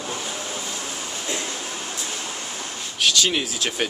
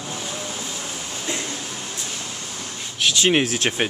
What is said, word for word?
Și cine îi zice Fede?